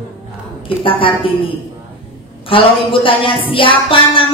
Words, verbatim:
kita Kartini. Kalau ibu tanya siapa nama